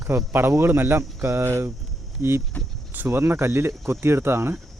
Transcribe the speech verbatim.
പടവുകളുമെല്ലാം ഈ ചുവന്ന കല്ലിൽ കൊത്തിയെടുത്തതാണ്.